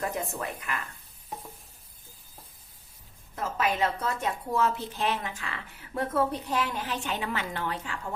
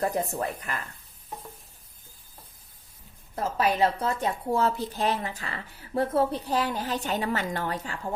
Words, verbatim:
ก็จะสวยค่ะต่อไปเราก็จะคั่วพริกแห้งนะคะเมื่อคั่วพริกแห้งเนี่ยให้ใช้น้ำมันน้อยค่ะเพราะ